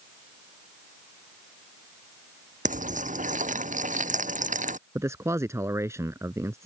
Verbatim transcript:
But this quasi-toleration of the inst